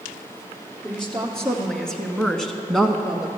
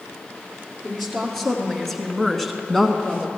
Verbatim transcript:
But he stopped suddenly as he emerged, not upon the